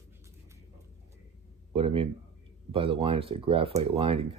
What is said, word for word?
what I mean by the line is the graphite lining.